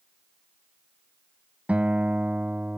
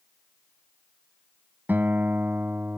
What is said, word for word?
(no speech)